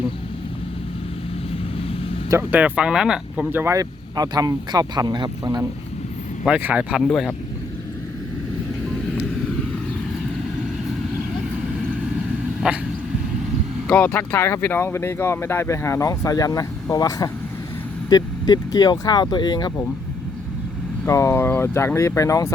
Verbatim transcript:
แต่ฝั่งนั้นอ่ะผมจะไว้เอาทำข้าวพันธุ์นะครับฝั่งนั้นไว้ขายพันธุ์ด้วยครับอ่ะก็ทักทายครับพี่น้องวันนี้ก็ไม่ได้ไปหาน้องสายันนะเพราะว่าติดติดเกี่ยวข้าวตัวเองครับผมก็จากนี้ไปน้อง